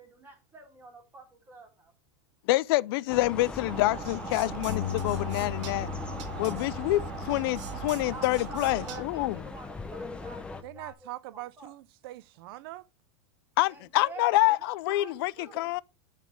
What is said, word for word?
They say bitches ain't been to the doctor since Cash Money took over ninety-nine. Well, bitch, we twenty, twenty, and thirty plus. Ooh. They not talking about you, Stashana? I I know that. I'm reading Ricky Khan.